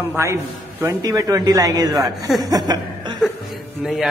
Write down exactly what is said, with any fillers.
हम भाई ट्वेंटी में ट्वेंटी लाएंगे इस बार नहीं यार।